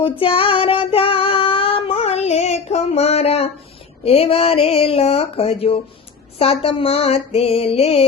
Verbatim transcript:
ચાર ધામ લેખ મારા એવા રે લખજો સાતમા તે લે